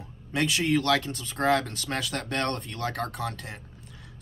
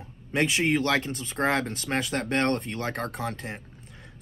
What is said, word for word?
Make sure you like and subscribe and smash that bell if you like our content.